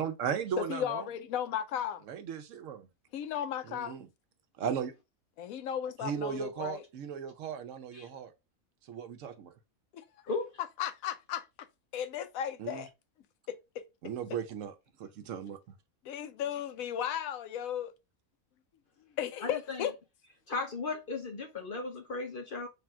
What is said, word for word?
I ain't doing nothing. He already wrong. know my car. I ain't did shit wrong. He know my car. Mm-hmm. I know you. And he know what's up. He know your car. Right. You know your car, and I know your heart. So what we talking about? And this ain't mm-hmm. that. I'm not breaking up. What you talking about? These dudes be wild, yo. I just think toxic. What is the different levels of crazy that y'all